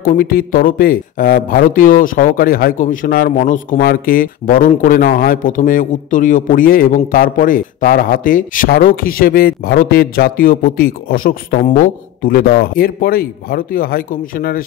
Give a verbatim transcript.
কমিটির তরফে ভারতীয় সহকারী হাই কমিশনার মনোজ কুমারকে বরণ করে নেওয়া হয়, প্রথমে উত্তরীয় পরিয়ে এবং তারপরে তার হাতে স্মারক হিসেবে ভারতের জাতীয় প্রতীক অশোক স্তম্ভ তুলে দেওয়া হয়। এরপরেই ভারতীয় হাই কমিশনারের